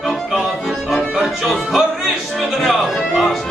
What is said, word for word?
Кавказу, так харчо згориш відразу, аж